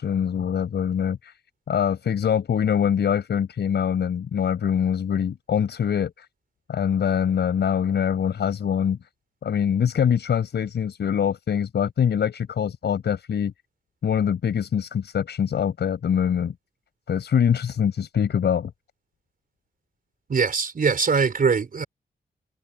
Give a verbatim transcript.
questions or whatever, you know. Uh, for example, you know, when the iPhone came out and then not everyone was really onto it, and then uh, now, you know, everyone has one. I mean, this can be translated into a lot of things, but I think electric cars are definitely one of the biggest misconceptions out there at the moment. But it's really interesting to speak about. Yes, yes, I agree.